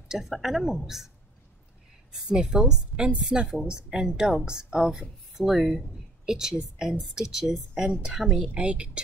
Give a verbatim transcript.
for animals. Sniffles and snuffles and dogs of flu, itches and stitches and tummy ache